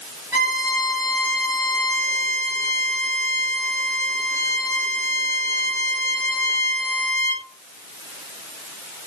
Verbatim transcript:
(no speech)